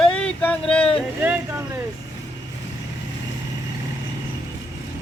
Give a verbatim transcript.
Jai Congress, Jai Congress.